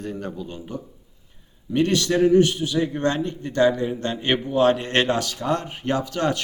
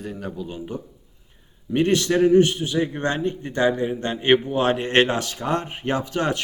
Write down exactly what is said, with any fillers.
bulundu. Milislerin üst düzey güvenlik liderlerinden Ebu Ali El Askar yaptığı açıklama